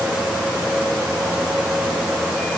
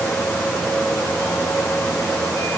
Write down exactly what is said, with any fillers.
(no speech)